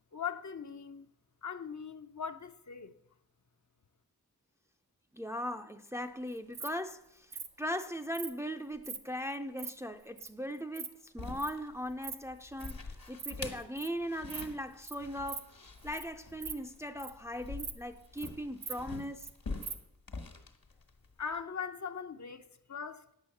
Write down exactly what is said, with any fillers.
what they mean and mean what they say. Yeah, exactly. Because trust isn't built with grand gesture. It's built with small, honest actions repeated again and again, like showing up, like explaining instead of hiding, like keeping promise. And when someone breaks trust,